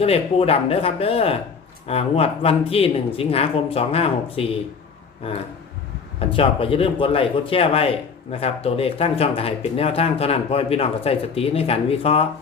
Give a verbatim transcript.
เลขปูดำเด้อครับเด้ออ่างวดวันที่หนึ่งสิงหาคมสองห้าหกสี่อ่าท่านชอบก็อย่าลืมกดไลค์กดแชร์ไว้นะครับตัวเลขทั้งช่องก็ให้เป็นแนวทางเท่านั้นพอพี่น้องก็ใส่สติในการวิเคราะห์